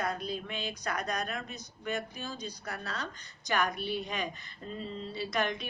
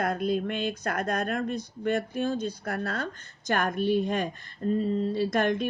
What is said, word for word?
Charlie. मैं एक साधारण व्यक्ति हूँ जिसका नाम चार्ली है। थर्टी